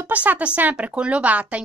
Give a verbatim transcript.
passato sempre con l'ovata